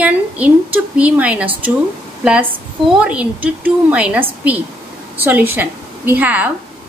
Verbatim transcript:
n into p minus two plus four into two minus p. Solution. We have